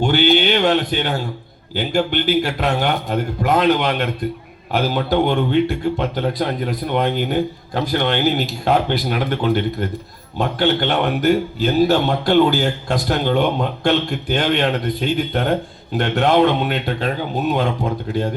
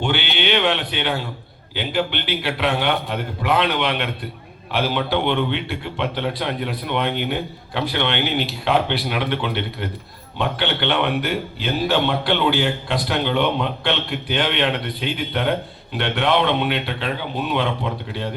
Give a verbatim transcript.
ஒரே வேலை செய்கிறாங்க. எங்கே பில்டிங் கட்டுறாங்க அதுக்கு பிளான் வாங்கிறது, அது மட்டும் ஒரு வீட்டுக்கு பத்து லட்சம் அஞ்சு லட்சம் வாங்கின்னு கமிஷன் வாங்கின்னு இன்றைக்கி கார்பரேஷன் நடந்து கொண்டு இருக்கிறது. மக்களுக்கெல்லாம் வந்து எந்த மக்களுடைய கஷ்டங்களோ மக்களுக்கு தேவையானது செய்து தர இந்த திராவிட முன்னேற்ற கழகம் முன் வரப்போகிறது கிடையாது.